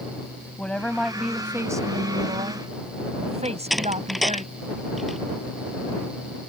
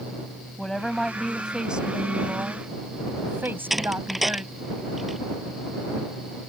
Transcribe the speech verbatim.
Whatever might be the face of the mirror, the face cannot be hurt.